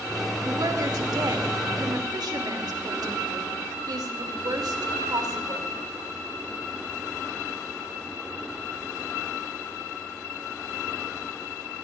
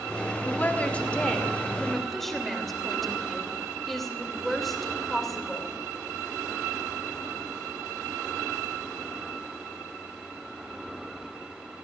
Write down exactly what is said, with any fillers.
The weather today, from a fisherman's point of view, is the worst possible.